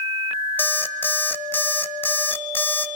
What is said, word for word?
(no speech)